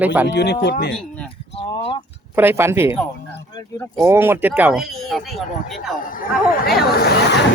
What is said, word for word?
ได้ฝันอยู่ในพุทธนี่อ๋อผู้ใดฝันพี่โอ้งวดเจ็ดเก่า